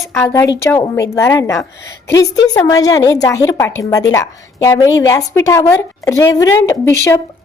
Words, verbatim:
आघाडीच्या उमेदवारांना ख्रिस्ती समाजाने जाहीर पाठिंबा दिला। यावेळी व्यासपीठावर रेव्हरंड बिशप